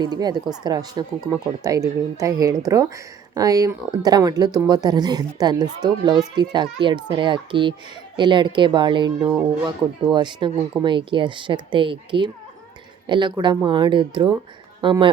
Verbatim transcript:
ಇದ್ದೀವಿ, ಅದಕ್ಕೋಸ್ಕರ ಅರಿಶಿನ ಕುಂಕುಮ ಕೊಡ್ತಾ ಇದ್ದೀವಿ ಅಂತ ಹೇಳಿದ್ರು. ಒಂಥರ ಮಟ್ಲು ತುಂಬ ಥರನೇ ಅಂತ ಅನ್ನಿಸ್ತು. ಬ್ಲೌಸ್ ಪೀಸ್ ಹಾಕಿ ಎರಡು ಸರಿ ಹಾಕಿ ಎಲೆ ಅಡಿಕೆ ಬಾಳೆಹಣ್ಣು ಹೂವು ಕೊಟ್ಟು ಅರಿಶಿನ ಕುಂಕುಮ ಇಕ್ಕಿ ಅಕ್ಷತೆ ಇಕ್ಕಿ ಎಲ್ಲ ಕೂಡ ಮಾಡಿದ್ರು. ಮ